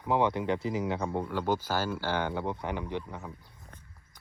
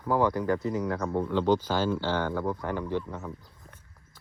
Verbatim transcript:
มาบอกถึงแบบที่หนึ่งนะครับระบบสายอ่าระบบสายน้ำหยดนะครับ